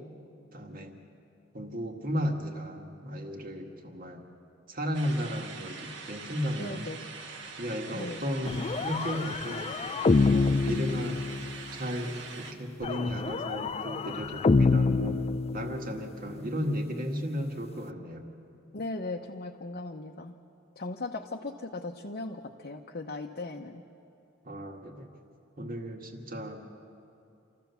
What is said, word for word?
그다음에 공부뿐만 아니라 아이를 정말 사랑한다는 걸 믿게 한다면 네네. 이 아이가 어떤 학교를 미래만 잘 이렇게 본인이 알아서 미래를 고민하고 나가지 않을까 이런 얘기를 해주면 좋을 것 같네요. 네네. 정말 공감합니다. 정서적 서포트가 더 중요한 것 같아요. 그 나이대에는. 아, 네네. 오늘 진짜